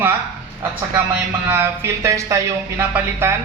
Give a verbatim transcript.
At saka may mga filters tayong pinapalitan.